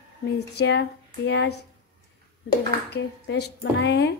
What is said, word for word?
मिर्चा प्याज दे के पेस्ट बनाए हैं।